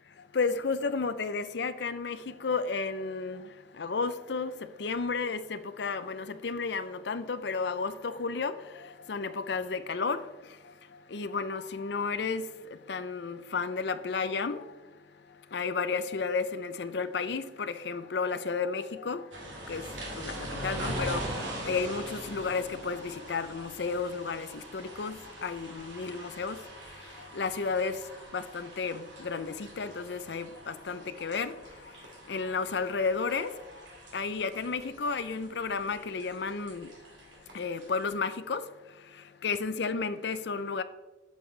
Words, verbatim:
Pues justo como te decía, acá en México en agosto, septiembre es época, bueno, septiembre ya no tanto, pero agosto, julio son épocas de calor. Y bueno, si no eres tan fan de la playa, hay varias ciudades en el centro del país, por ejemplo la Ciudad de México, que es una capital, ¿no? Pero hay muchos lugares que puedes visitar, museos, lugares históricos, hay mil museos. La ciudad es bastante grandecita, entonces hay bastante que ver. En los alrededores, hay, acá en México hay un programa que le llaman eh, Pueblos Mágicos, que esencialmente son lugares